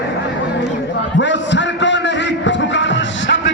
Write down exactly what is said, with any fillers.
वो सर को नहीं झुकाना शब्द